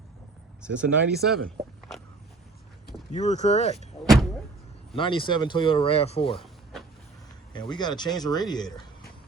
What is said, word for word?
So it's a ninety-seven. You were correct. ninety-seven Toyota RAV four. And we got to change the radiator.